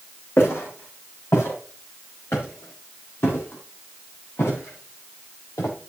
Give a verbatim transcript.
(no speech)